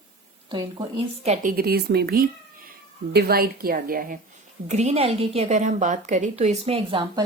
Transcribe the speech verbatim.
तो इनको इस कैटेगरीज में भी डिवाइड किया गया है। ग्रीन एल्गी की अगर हम बात करें तो इसमें एग्जाम्पल